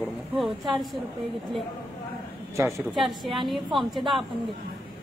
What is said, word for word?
हो चारशे रुपये घेतले. चारशे रुपये चारशे आणि फॉर्मचे दहा पण घेतले.